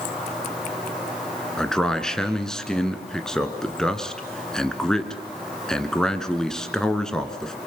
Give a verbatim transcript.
A dry chamois skin picks up the dust and grit and gradually scours off the